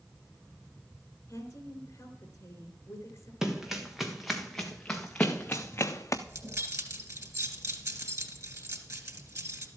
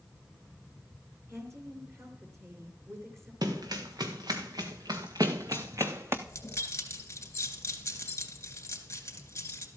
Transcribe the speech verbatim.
panting and palpitating with excitement.